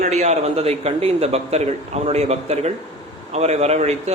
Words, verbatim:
அடியார் வந்ததை கண்டு இந்த பக்தர்கள் அவனுடைய பக்தர்கள் அவரை வரவழைத்து